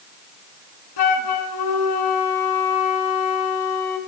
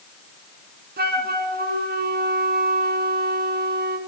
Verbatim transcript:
(no speech)